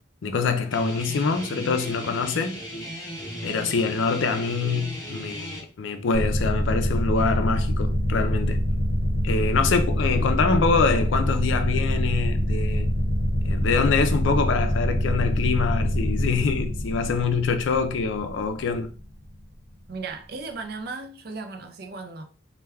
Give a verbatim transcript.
cosas que está buenísimo, sobre todo si no conoce. Pero sí, el norte a mí me, me puede, o sea, me parece un lugar mágico, realmente. Eh, no sé, eh, contame un poco de cuántos días viene, de, eh, de dónde es un poco para saber qué onda el clima, a ver si, si, si va a ser mucho choque o, o qué onda. Mira, es de Panamá, yo la conocí cuando